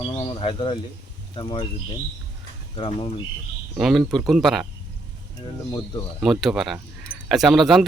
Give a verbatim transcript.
মোহাম্মদ হায়দার আলী, মহিউদ্দিন, গ্রাম মমিনপুর। মমিনপুর কোন পাড়া? মধ্যপাড়া। মধ্যপাড়া। আচ্ছা, আমরা জানতে